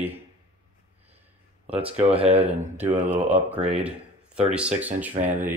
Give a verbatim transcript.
Let's go ahead and do a little upgrade. thirty-six inch vanity.